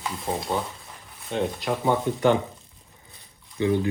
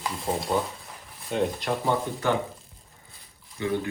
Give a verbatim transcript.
bir pompa. Evet, çakmaklıktan görüldüğü